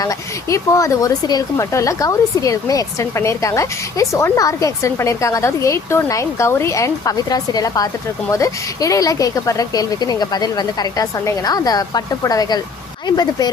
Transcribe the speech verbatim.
இப்போ அது ஒரு சீரியலுக்கு மட்டும் இல்லை, கௌரி சீரியலுக்குமே எக்ஸ்டெண்ட் பண்ணியிருக்காங்க. எஸ் ஒன் ஹவருக்கு எக்ஸ்டெண்ட் பண்ணியிருக்காங்க. அதாவது eight to nine Gowri and Pavithra சீரியலை பார்த்துட்டு இருக்கும்போது இடையில கேட்கப்படுற கேள்விக்கு நீங்கள் பதில் வந்து கரெக்டாக சொன்னீங்கன்னா அந்த பட்டு புடவைகள் ஐம்பது பேர்